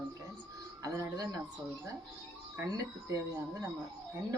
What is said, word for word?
Friends. அதனால தான் நான் சொல்கிறேன், கண்ணுக்கு தேவையானது நம்ம கண்ணு